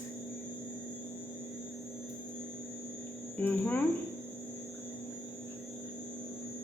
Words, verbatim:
Угу.